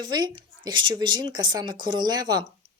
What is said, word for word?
ви, якщо ви жінка, саме королева